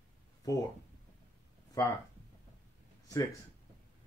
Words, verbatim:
four, five, six,